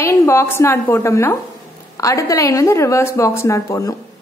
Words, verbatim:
Line box not போட்டோம்னா அடுத்த line வந்து ரிவர்ஸ் பாக்ஸ் நாட் போடணும்.